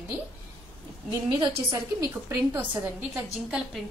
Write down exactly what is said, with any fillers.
దీని మీద వచ్చేసరికి మీకు ప్రింట్ వస్తుందండి, ఇట్లా జింకల ప్రింట్